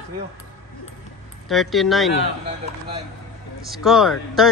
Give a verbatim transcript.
thirty-nine. Score thirty.